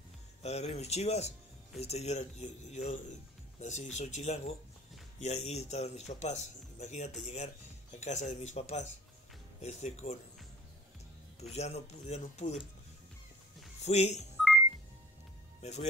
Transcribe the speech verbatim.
agarré mis chivas, este, yo, era, yo, yo nací, soy chilango, y ahí estaban mis papás. Imagínate llegar a casa de mis papás, este, con, pues ya no, ya no pude, fui, me fui